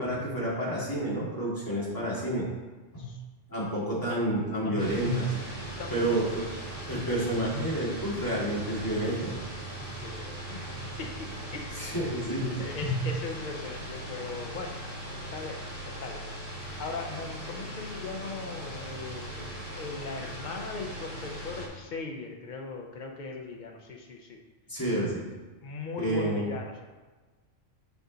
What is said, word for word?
para que fuera para cine, ¿no? Producciones para cine, tampoco tan, tan violentas, pero el personaje de Deadpool realmente es violento. Sí, sí, sí. Eso es lo pero bueno, está bien, está bien. Ahora, ¿cómo se llama la hermana del profesor Xavier? Creo, creo que es el villano, sí, sí, sí. Sí, es. Muy eh, buen villano.